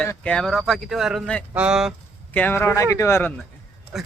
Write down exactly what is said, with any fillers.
Camera off ആക്കിട്ട് വേറൊന്ന്, camera on ആക്കിട്ട് വേറൊന്ന്.